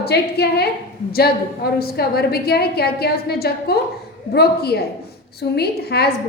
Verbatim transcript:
Object क्या है? जग, और उसका वर्ब क्या है? क्या किया उसने? जग को ब्रोक किया है। सुमित हैज